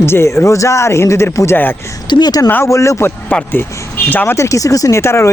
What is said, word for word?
যে রোজা আর হিন্দুদের পূজা এক, তুমি এটা নাও বললেও পারতে। জামাতের কিছু কিছু নেতারা